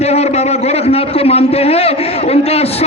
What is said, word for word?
और बाबा गोरखनाथ को मानते हैं, उनका